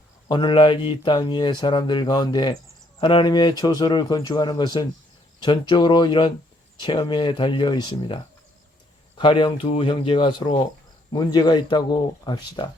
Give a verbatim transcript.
오늘날 이 땅 위의 사람들 가운데 하나님의 초소를 건축하는 것은 전적으로 이런 체험에 달려 있습니다. 가령 두 형제가 서로 문제가 있다고 합시다.